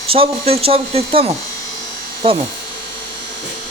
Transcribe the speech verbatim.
Çabuk dök, çabuk dök. Tamam. Tamam.